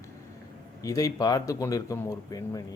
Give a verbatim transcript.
இதை பார்த்து கொண்டிருக்கும் ஒரு பெண்மணி